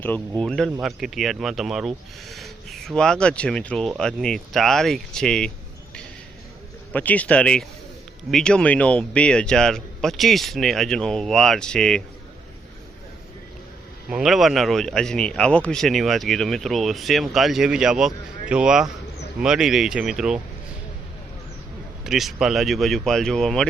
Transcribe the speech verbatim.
મિત્રો ગોંડલ માર્કેટ યાર્ડમાં તમારું સ્વાગત છે। મિત્રો આજની તારીખ છે પચીસ તારીખ બીજો મહિનો બે હજાર પચીસ ને આજનો વાર છે મંગળવારના રોજ। આજની આવક વિશેની વાત કરીએ તો મિત્રો સેમ કાલ જેવી જ આવક જોવા મળી રહી છે। મિત્રો ત્રીસ પાલ આજુબાજુ પાલ જોવા મળી